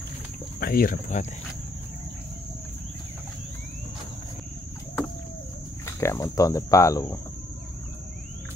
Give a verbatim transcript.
Air buhat. Queda un montón de palo.